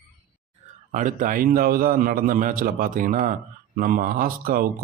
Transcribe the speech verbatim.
அடுத்து ஐந்தாவதாக நடந்த மேட்ச்சில் பார்த்தீங்கன்னா நம்ம ஆஸ்காவுக்கும்